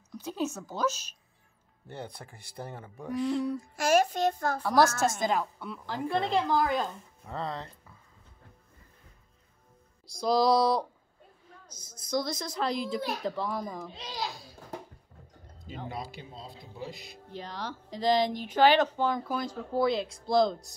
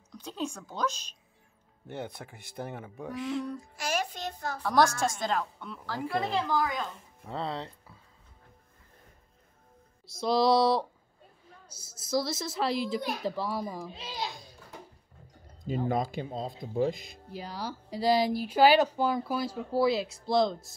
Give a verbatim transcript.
I think it's a bush. Yeah, it's like he's standing on a bush. Mm. I must test it out. I'm, okay. I'm gonna get Mario. Alright. So, so this is how you defeat the bomber. You nope. knock him off the bush? Yeah, and then you try to farm coins before he explodes.